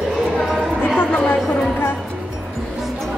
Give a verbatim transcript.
Wypadła moja koronka.